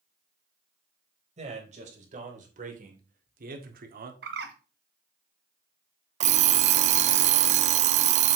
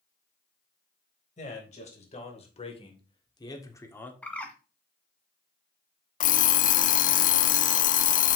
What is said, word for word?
Then, just as dawn was breaking, the infantry on